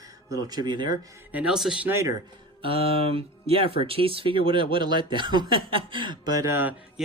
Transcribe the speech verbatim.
Little trivia there. And Elsa Schneider. Um, yeah, for a Chase figure, what a, what a letdown. But, uh, yeah.